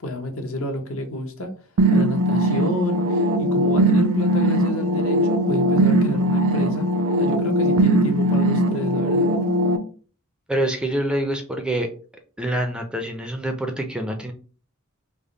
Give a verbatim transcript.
pueda metérselo a lo que le gusta, a la natación, y como va a tener plata gracias al derecho, puede empezar a crear una empresa. O sea, yo creo que sí tiene tiempo para los tres, la verdad. Pero es que yo lo digo es porque la natación es un deporte que uno tiene